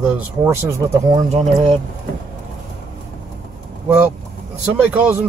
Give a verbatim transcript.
Those horses with the horns on their head. Well, somebody calls them